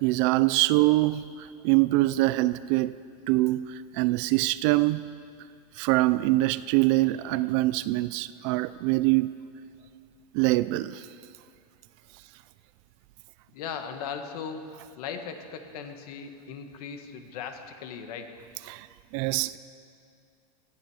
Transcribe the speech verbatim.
is also improves the healthcare too, and the system from industrial advancements are very liable. Yeah, and also life expectancy increased drastically, right? Yes,